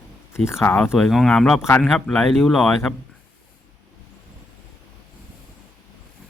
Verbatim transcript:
สีขาวสวยงามรอบคันครับไหลริ้วรอยครับ